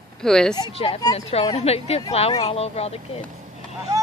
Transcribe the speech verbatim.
Who is? Jeff, and then throwing him the flour all over all the kids.